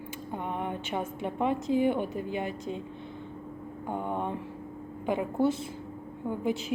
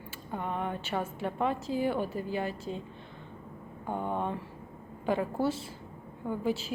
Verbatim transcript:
а, час для паті, о дев'ятій перекус вечірній.